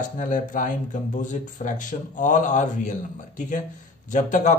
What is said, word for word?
Rational है, prime, composite, fraction, all are real number. ठीक है, जब तक आप